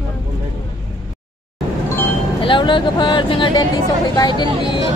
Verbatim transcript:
Hello लोगोफोर, जोङो दिल्ली सफैबाय। दिल्ली